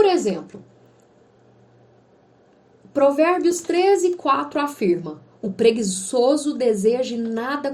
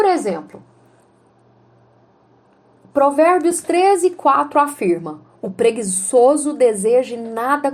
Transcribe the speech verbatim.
Por exemplo, Provérbios treze, quatro afirma: o preguiçoso deseja e nada